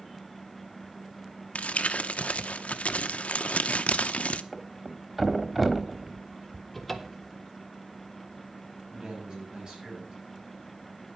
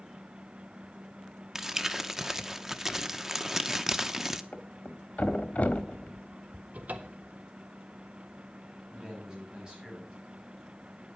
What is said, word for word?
Ben was a nice spirit.